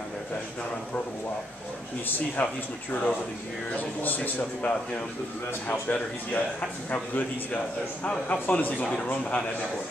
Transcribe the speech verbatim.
That he's been around the program a while. And you see how he's matured over the years, and you see stuff about him and how better he's got, how good he's got. How, how fun is he going to be to run behind that big boy?